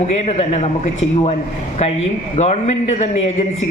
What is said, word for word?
മുഖേന തന്നെ നമുക്ക് ചെയ്യുവാൻ കഴിയും. ഗവൺമെൻറ് തന്നെ ഏജൻസി